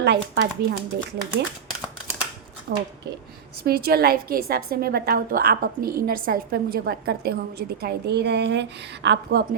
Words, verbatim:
Life path भी हम देख लीजिए। ओके, स्पिरिचुअल लाइफ के हिसाब से मैं बताऊँ तो आप अपनी इनर सेल्फ पे मुझे वर्क करते हुए मुझे दिखाई दे रहे हैं। आपको अपने